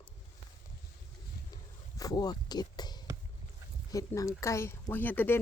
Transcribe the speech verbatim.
ฟัวเก็ดเห็ดหนังไก่ว่าเฮียตะเด่น